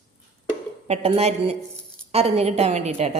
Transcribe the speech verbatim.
പെട്ടെന്ന് അരിഞ്ഞ് അരിഞ്ഞ് കിട്ടാൻ വേണ്ടിയിട്ടാട്ടോ.